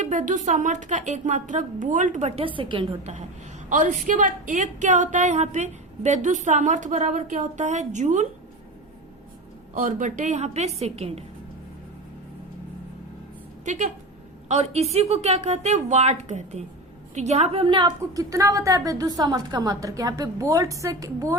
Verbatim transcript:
विद्युत सामर्थ्य का एक मात्रक वोल्ट बटे सेकेंड होता है। और इसके बाद एक क्या होता है यहाँ पे विद्युत सामर्थ्य बराबर क्या होता है जूल और बटे यहाँ पे सेकेंड, ठीक है। और इसी को क्या कहते हैं वाट कहते हैं। तो यहाँ पे हमने आपको कितना बताया विद्युत सामर्थ्य का मात्रक, यहाँ पे वोल्ट से वोल्ट